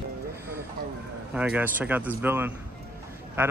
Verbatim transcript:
All right, guys, check out this building.